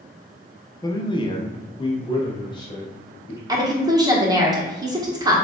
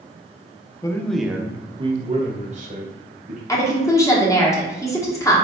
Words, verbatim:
But in the end, we what did it say? At the conclusion of the narrative, he sipped his coffee